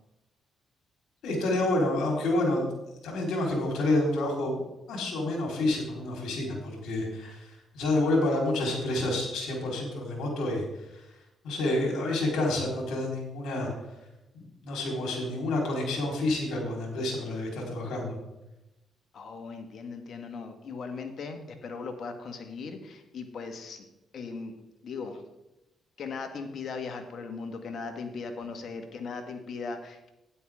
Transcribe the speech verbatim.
Sí, estaría bueno, aunque bueno, también el tema es que me gustaría de un trabajo más o menos físico en una oficina, porque ya laburé para muchas empresas cien por ciento remoto y, no sé, a veces cansa no tener ninguna, no sé cómo decir, ninguna conexión física con la empresa para la que estás trabajando. Oh, entiendo, entiendo, no. Igualmente, espero lo puedas conseguir y pues em, digo, que nada te impida viajar por el mundo, que nada te impida conocer, que nada te impida